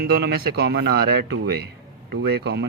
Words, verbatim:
इन दोनों में से कॉमन आ रहा है to A, to A common